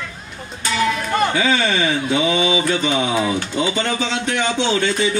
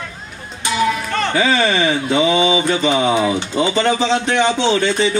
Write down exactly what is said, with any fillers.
And off the bout. O, palapakante nga po. Dito